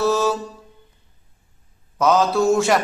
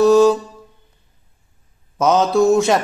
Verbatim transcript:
पातूष